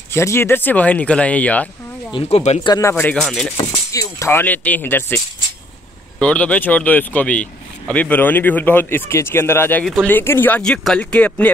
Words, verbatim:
यार ये इधर से बाहर निकल आए हैं यार, यार। इनको बंद करना पड़ेगा हमें ना, ये उठा लेते हैं इधर से। छोड़ दो भाई, छोड़ दो इसको भी, अभी ब्राउनी भी खुद बहुत इस केज के अंदर आ जाएगी तो। लेकिन यार ये कल के अपने